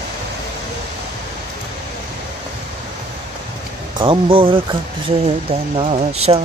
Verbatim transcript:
Kambur kapreda nasha